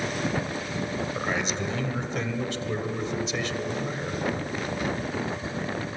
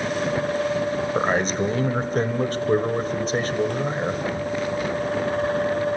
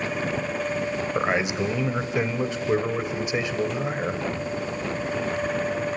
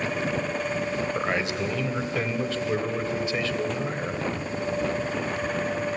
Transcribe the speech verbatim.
Her eyes gleam, her thin lips quiver with insatiable desire.